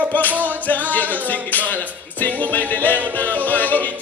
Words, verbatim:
pamoja. Msingi imara, msingi wa maendeleo na amani.